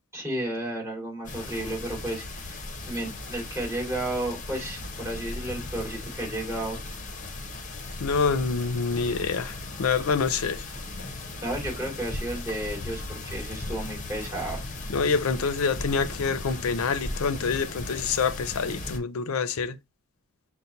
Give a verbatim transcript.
Sí, debe haber algo más horrible, pero pues también del que ha llegado, pues por así decirlo, el peorcito que ha llegado. No, ni idea. La verdad no sé. No, yo creo que ha sido el de ellos porque ese estuvo muy pesado. No, y de pronto ya tenía que ver con penal y todo, entonces de pronto sí estaba pesadito, muy duro de hacer.